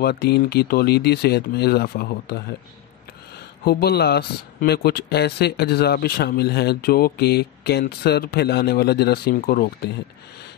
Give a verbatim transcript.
ख़वातीन की तौलीदी सेहत में इजाफ़ा होता है। हुब्बुल नास में कुछ ऐसे अज्जा भी शामिल हैं जो कि कैंसर फैलाने वाला जरासीम को रोकते हैं।